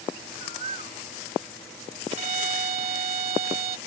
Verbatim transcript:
(no speech)